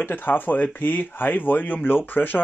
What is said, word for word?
bedeutet H V L P High Volume Low Pressure.